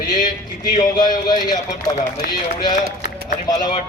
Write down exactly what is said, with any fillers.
म्हणजे किती योगायोग आहे हे आपण बघा. म्हणजे एवढ्या आणि मला वाटतं